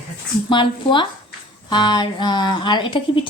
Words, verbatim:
মালপোয়া আর আর এটা কি পিঠা?